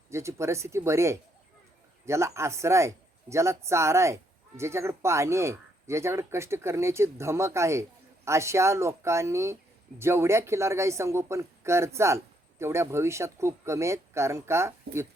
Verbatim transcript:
ज्याची परिस्थिती बरी आहे, ज्याला आसरा आहे, ज्याला चारा आहे, ज्याच्याकडे पाणी आहे, ज्याच्याकडे कष्ट करण्याची धमक आहे, अशा लोकांनी जेवढ्या खिलार गाई संगोपन करचाल तेवढ्या भविष्यात खूप कमी आहेत. कारण का